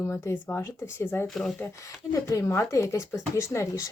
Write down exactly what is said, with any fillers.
думати і зважити всі за і проти, і не приймати якесь поспішне рішення.